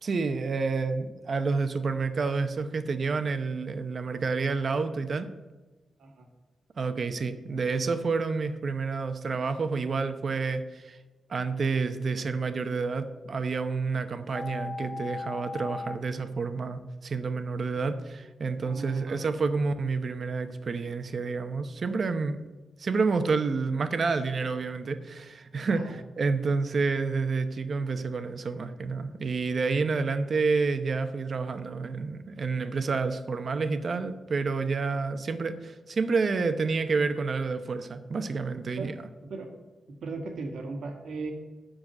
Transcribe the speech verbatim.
Sí, eh, a los de supermercado, esos que te llevan el- la mercadería al auto y tal. Ajá. Ah, ok, sí, de esos fueron mis primeros trabajos. Igual fue antes de ser mayor de edad, había una campaña que te dejaba trabajar de esa forma siendo menor de edad. Entonces, Ujú. esa fue como mi primera experiencia, digamos. Siempre, siempre me gustó el, más que nada el dinero, obviamente. Entonces, desde chico empecé con eso más que nada. Y de ahí en adelante ya fui trabajando en, en empresas formales y tal, pero ya siempre, siempre tenía que ver con algo de fuerza, básicamente. Y Pero, ya. pero, perdón que te interrumpa. eh,